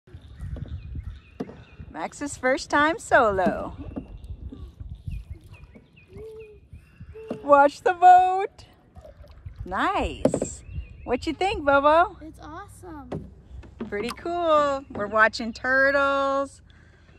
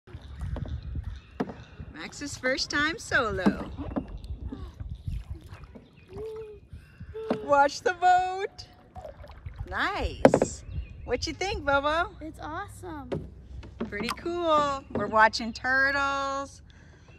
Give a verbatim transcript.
Max's first time solo. Watch the boat. Nice. What you think, Bobo? It's awesome. Pretty cool. We're watching turtles.